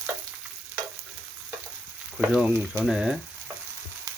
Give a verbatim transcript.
고정 전에